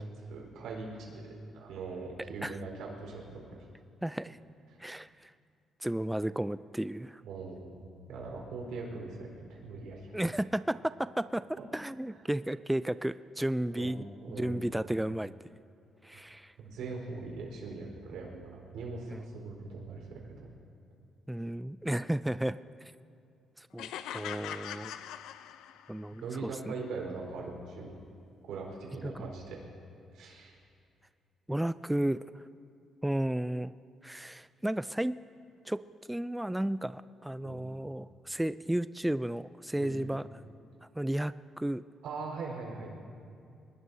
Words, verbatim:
帰り道で、あの、有名なキャンプ場とかに。はい。全部混ぜ込むっていう。もう、いや、だから法廷役ですよね。無理やり。計画、計画、準備、もう、準備立てがうまいっていう。もう全方位で趣味やけどね、なんか、荷物がすごいことになりそうやけど。うん。そう。あの、乃木そうですね。坂以外はなんかあるの趣味。娯楽的ななんか、感じで。娯楽、うーん。なんか最、直近はなんか、あのー、せ YouTube の政治場、あの、リハックああ、はいはいはい。